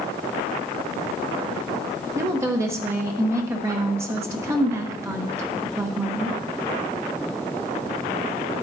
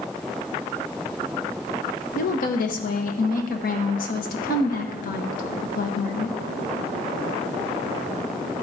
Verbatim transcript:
"We will go this way and make a round so as to come back on it," replied Martin.